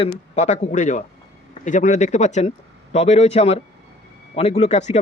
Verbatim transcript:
পাতা কুঁকড়ে যাওয়া। এই যে আপনারা দেখতে পাচ্ছেন টবে রয়েছে আমার অনেকগুলো ক্যাপসিকাম।